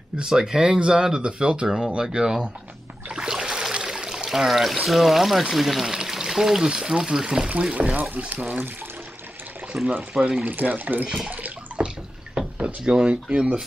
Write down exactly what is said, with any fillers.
He just like hangs on to the filter and won't let go. Alright, so I'm actually going to pull this filter completely out this time, so I'm not fighting the catfish that's going in the